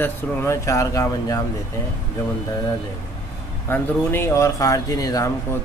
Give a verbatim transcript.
दस्तूरों में चार काम अंजाम देते हैं जो मुंतज़र थे। अंदरूनी और ख़ारजी निज़ाम को